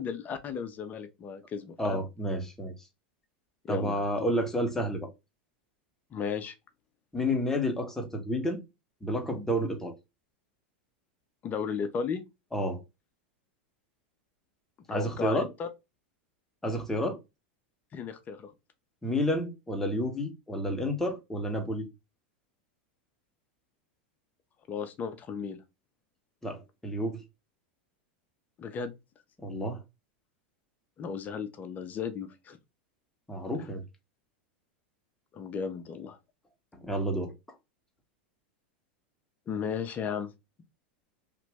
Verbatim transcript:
الاهلي والزمالك ما كسبوا، فاهم؟ اه ماشي ماشي. طب يلا هقول لك سؤال سهل بقى. ماشي. مين النادي الأكثر تتويجا بلقب الدوري الإيطالي؟ الدوري الايطالي. اه عايز توقع لي اختيارات؟ انت. عايز اختيارات؟ اديني اختيارات. ميلان ولا اليوفي ولا الإنتر ولا نابولي؟ خلاص ندخل ميلان. لا اليوفي. بجد؟ والله لو زعلت والله، ازاي دي يوفي؟ معروف يعني. طب جامد والله. يلا دور. ماشي يا عم.